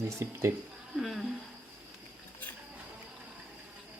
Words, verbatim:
ยี่สิบตึก